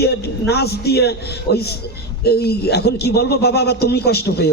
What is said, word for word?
নাচ দিয়ে ওই এখন কি বলবো বাবা, আবার তুমি কষ্ট পেয়ে